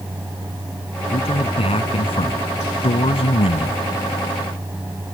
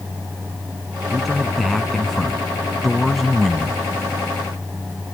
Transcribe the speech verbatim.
Look at it back and front, doors and windows.